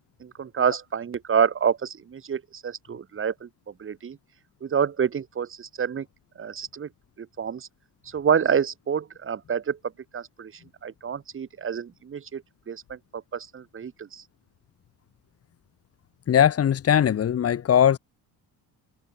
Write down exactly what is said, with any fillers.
In contrast, buying a car offers immediate access to reliable mobility without waiting for systemic uh, systemic reforms. So while I support uh, better public transportation, I don't see it as an immediate replacement for personal vehicles. That's understandable. My car's